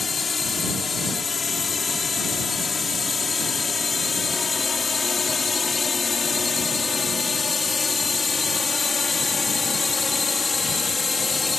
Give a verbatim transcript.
(no speech)